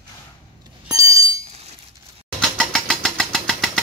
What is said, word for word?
(no speech)